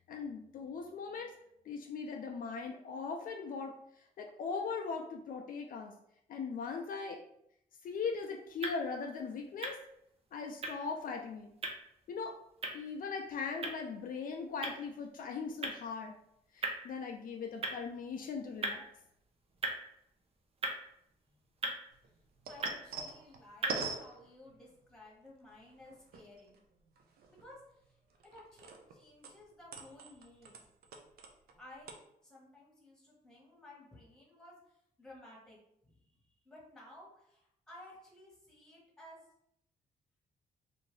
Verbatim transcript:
And those moments teach me that the mind often work like overwork to protect us. And once I see it as a care rather than weakness, I stop fighting it. You know, even I thank my brain quietly for trying so hard. Then I give it a permission to relax. I actually like how you describe the mind as caring because it actually changes the whole mood. I sometimes used to think my brain was dramatic, but now I actually see it as